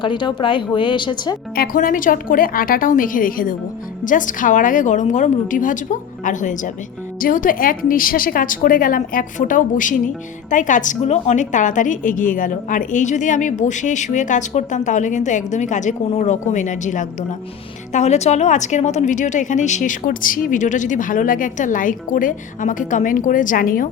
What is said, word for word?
তরকারিটাও প্রায় হয়ে এসেছে। এখন আমি চট করে আটাটাও মেখে রেখে দেবো, জাস্ট খাওয়ার আগে গরম গরম রুটি ভাজবো আর হয়ে যাবে। যেহেতু এক নিঃশ্বাসে কাজ করে গেলাম, এক ফোঁটাও বসিনি, তাই কাজগুলো অনেক তাড়াতাড়ি এগিয়ে গেল। আর এই যদি আমি বসে শুয়ে কাজ করতাম তাহলে কিন্তু একদমই কাজে কোনো রকম এনার্জি লাগতো না। তাহলে চলো আজকের মতন ভিডিওটা এখানেই শেষ করছি। ভিডিওটা যদি ভালো লাগে একটা লাইক করে আমাকে কমেন্ট করে জানিও।